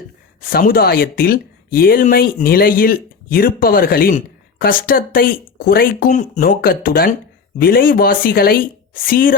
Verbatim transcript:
சமுதாயத்தில் ஏழ்மை நிலையில் இருப்பவர்களின் கஷ்டத்தை குறைக்கும் நோக்கத்துடன் விலைவாசிகளை சீர